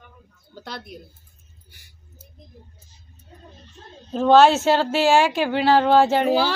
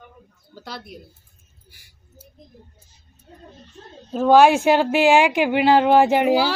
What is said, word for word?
बता दिए। रुआज सर्दी है कि बिना रुआज वाली है?